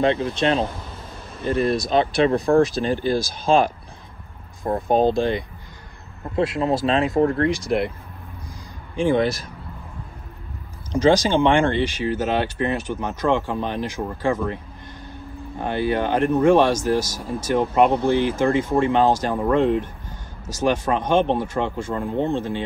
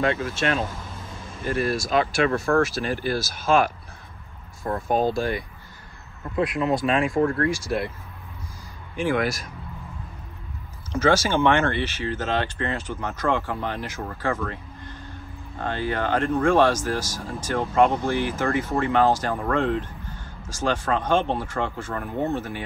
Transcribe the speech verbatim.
Back to the channel. It is October first and it is hot for a fall day. We're pushing almost ninety-four degrees today. Anyways, addressing a minor issue that I experienced with my truck on my initial recovery. I, uh, I didn't realize this until probably thirty, forty miles down the road. This left front hub on the truck was running warmer than the